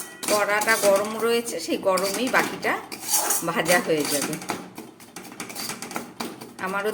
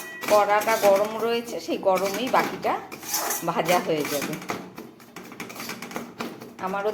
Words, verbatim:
কড়াটা গরম রয়েছে, সেই গরমেই বাকিটা ভাজা হয়ে যাবে। আমারও